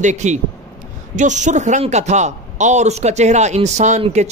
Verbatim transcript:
देखी जो सुर्ख रंग का था और उसका चेहरा इंसान के